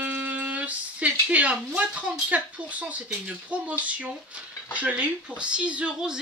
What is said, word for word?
Euh, c'était à moins trente-quatre pour cent, c'était une promotion. Je l'ai eu pour six euros.